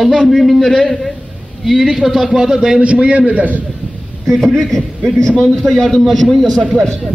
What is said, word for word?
Allah müminlere iyilik ve takvada dayanışmayı emreder. Kötülük ve düşmanlıkta yardımlaşmayı yasaklar.